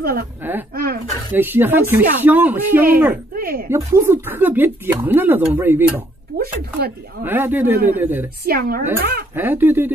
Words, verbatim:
哎，嗯，那血还挺香，香味儿，对，也不是特别顶的那种味味道，不是特顶，哎，对对对对对对，香而辣，哎，对对对。